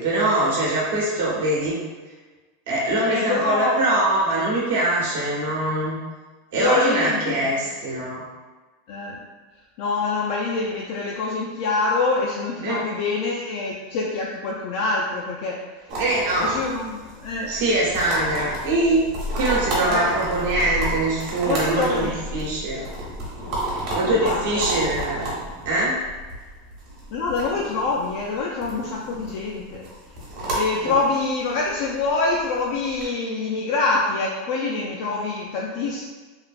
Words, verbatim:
Però, cioè, già questo, vedi, eh, l'ho messa un po' alla prova, non mi piace, non... E oggi me l'ha Ehm, chiesti, no? eh, no, no, ma lì devi mettere le cose in chiaro e se non ti trovi Eh, bene cerchi anche qualcun altro, perché eh così no, uno... eh, sì, è Sandra. E qui non si trova proprio niente, nessuno, non è si trova molto niente. difficile. Molto difficile, eh? No, da noi trovi, eh, da noi trovi un sacco di gente. E trovi, magari se vuoi, trovi immigrati, ecco, quelli ne trovi tantissimi.